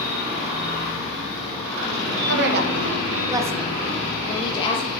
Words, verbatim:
Cover it up. Leslie, I need to ask you